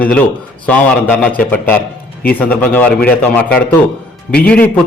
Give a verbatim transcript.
సోమవారం ధర్నా చేపట్టారు. ఈ సందర్భంగా వారు మీడియాతో మాట్లాడుతూ బీజేడీ